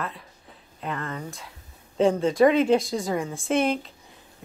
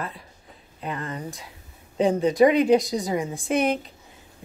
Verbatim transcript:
And then the dirty dishes are in the sink.